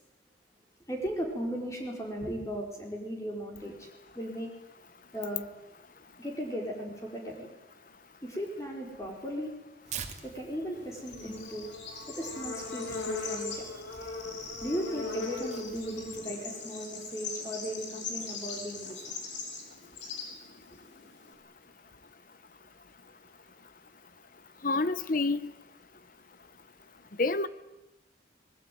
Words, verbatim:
I think a combination of a memory box and a video montage will make the get together unforgettable. If we plan it properly, we can even present it to with a small speech on social media. Do you think everyone will be willing to write a small message or they will complain about being busy? Honestly, they